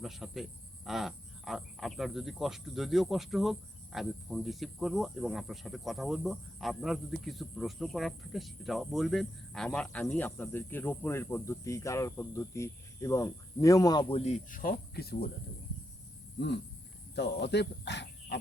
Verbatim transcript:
আপনার সাথে। হ্যাঁ, আর আপনার যদি কষ্ট যদিও কষ্ট হোক, আমি ফোন রিসিভ করব এবং আপনার সাথে কথা বলবো। আপনার যদি কিছু প্রশ্ন করার থাকে সেটাও বলবেন। আমার আমি আপনাদেরকে রোপণের পদ্ধতি, কারার পদ্ধতি এবং নিয়মাবলী সব কিছু বলে দেবো। হুম তো অতএব